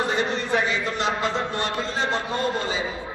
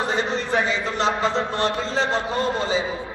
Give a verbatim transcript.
যেহেতু ইচ্ছা গেতুম না আপনাদের নোয়া বিল্লা কথাও বলেন